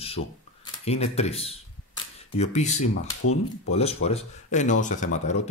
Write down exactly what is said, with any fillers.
σου. Είναι τρεις, οι οποίοι συμμαχούν πολλές φορές, ενώ σε θέματα ερωτικά